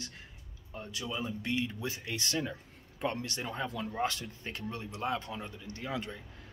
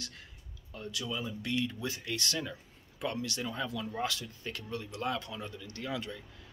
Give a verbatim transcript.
uh, Joel Embiid with a center. Problem is they don't have one roster that they can really rely upon other than DeAndre.